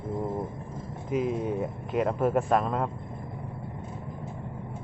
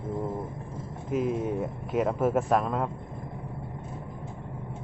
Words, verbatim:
อยู่ที่เขตอำเภอกระสังนะครับ